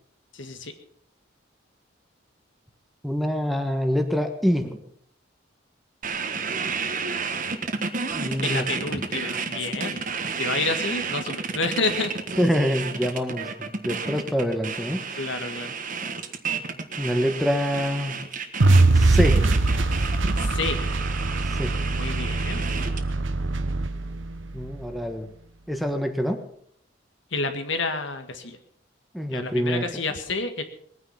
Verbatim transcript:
Sí, sí, sí. Una letra I. Y la tengo muy bien. Si no va a ir así, no supe. Ya vamos, de atrás para adelante, ¿eh? Claro, claro. La letra C. C. Sí. Muy bien. Ahora, ¿esa dónde quedó? En la primera casilla. En la, la primera, primera casilla C,